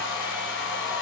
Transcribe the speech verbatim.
(no speech)